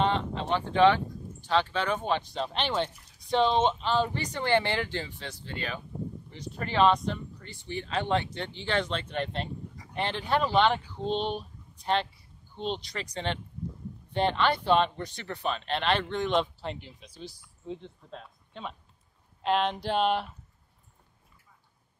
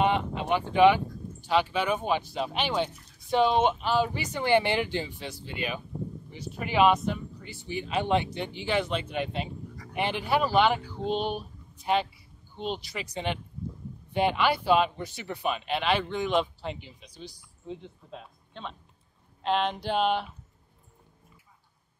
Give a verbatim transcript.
Uh, I walk the dog, talk about Overwatch stuff. Anyway, so uh, recently I made a Doomfist video. It was pretty awesome, pretty sweet. I liked it. You guys liked it, I think. And it had a lot of cool tech, cool tricks in it that I thought were super fun. And I really loved playing Doomfist. It was, it was just the best. Come on. And uh,